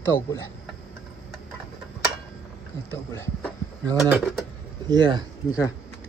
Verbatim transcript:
倒过来，倒过来，然后呢，耶，你看